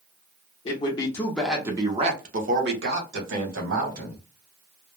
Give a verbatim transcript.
It would be too bad to be wrecked before we got to Phantom Mountain.